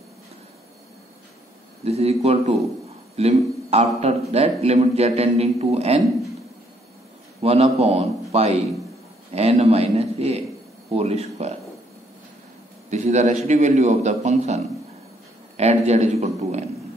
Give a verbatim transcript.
This is equal to lim after that limit z tending to n one upon pi n minus a whole square. This is the residue value of the function at z is equal to n.